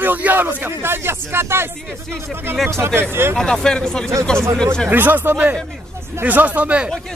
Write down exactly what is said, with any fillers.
Ο διάολος κι αυτός. Τα ίδια σκατά εσείς επιλέξατε να τα φέρετε στο Διοικητικό Συμβούλιο της Ένωσης. Ριζώστομε. Ριζώστομε.